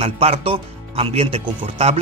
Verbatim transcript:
al parto, ambiente confortable.